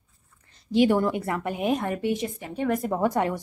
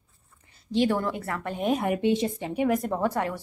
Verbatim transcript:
ये दोनों एग्जाम्पल है हर्बेशियस स्टेम के, वैसे बहुत सारे हो